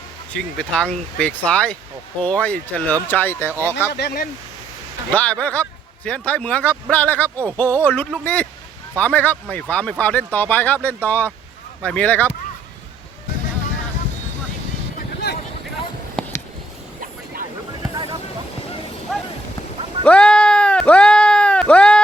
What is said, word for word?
ชิงไปทางปีกซ้ายโอ้โหให้เฉลิมใจแต่ออกครับแดงเล่นได้ไหมครับเสียนไทยเหมืองครับได้แล้วครับโอ้โหหลุดลูกนี้ฝาไหมครับไม่ฝาไม่ฝาเล่นต่อไปครับเล่นต่อไม่มีอะไรครับเฮ้ยเฮ้ยเฮ้ย